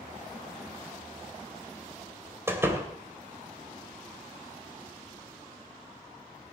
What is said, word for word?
(no speech)